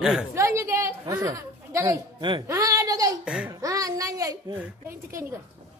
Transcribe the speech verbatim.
loo ñu dee. dangay ah dangay ah nañ lay. dañ ci kenn